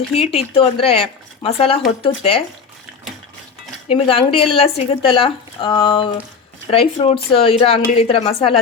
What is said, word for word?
Heat ಇತ್ತು ಅಂದರೆ ಮಸಾಲ ಹೊತ್ತುತ್ತೆ. ನಿಮಗೆ ಅಂಗಡಿಯಲ್ಲೆಲ್ಲ ಸಿಗುತ್ತಲ್ಲ ಡ್ರೈ ಫ್ರೂಟ್ಸ್ ಇರೋ ಅಂಗಡಿಲಿ ಈ ಥರ ಮಸಾಲ